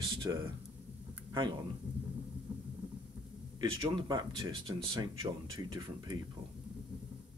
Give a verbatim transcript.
Just, uh, hang on. Is John the Baptist and Saint John two different people?